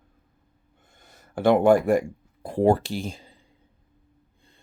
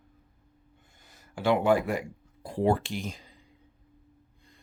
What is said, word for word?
I don't like that quirky